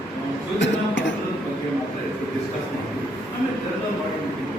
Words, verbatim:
ಸೂಚನಾ ಪತ್ರದ ಬಗ್ಗೆ ಮಾತ್ರ ಡಿಸ್ಕಸ್ ಮಾಡಿ ಆಮೇಲೆ ಜನರಲ್ ಬಾಡಿ